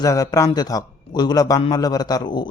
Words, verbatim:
জায়গায় প্রান্তে থাক, ওইগুলা বান মারলে পরে তার